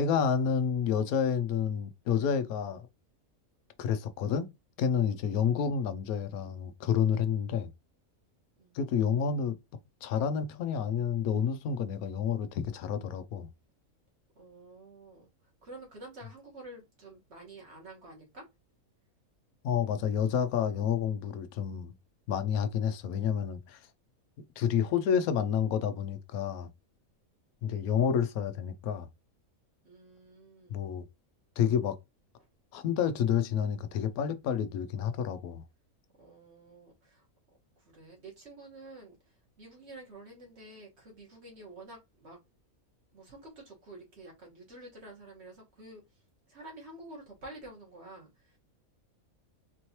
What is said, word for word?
내가 아는 여자애는, 여자애가 그랬었거든? 걔는 이제 영국 남자애랑 결혼을 했는데, 그래도 영어는 막 잘하는 편이 아니었는데, 어느 순간 내가 영어를 되게 잘하더라고. 어, 그러면 그 남자가 한국어를 좀 많이 안 한 거 아닐까? 어, 맞아. 여자가 영어 공부를 좀 많이 하긴 했어. 왜냐면은 둘이 호주에서 만난 거다 보니까 이제 영어를 써야 되니까 음, 뭐 되게 막 한 달, 두 달 지나니까 되게 빨리빨리 늘긴 하더라고. 어, 그래. 내 친구는 미국인이랑 결혼했는데 그 미국인이 워낙 막 뭐 성격도 좋고 이렇게 약간 유들유들한 사람이라서 그 사람이 한국어를 더 빨리 배우는 거야.